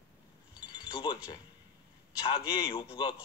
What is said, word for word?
두 번째, 자기의 요구가